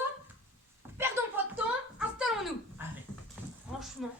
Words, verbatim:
Perdons pas de temps, installons-nous. Allez. Franchement,